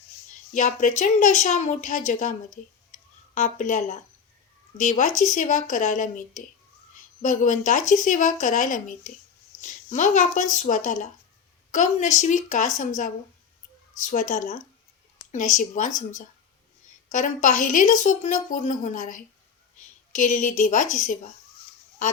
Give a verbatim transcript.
या प्रचंड अशा मोठ्या जगामध्ये आपल्याला देवाची सेवा करायला मिळते, भगवंताची सेवा करायला मिळते. मग आपण स्वतःला कमनशिबी का समजावं? स्वतःला नशीबवान समजा. कारण पाहिलेलं स्वप्न पूर्ण होणार आहे. केलेली देवाची सेवा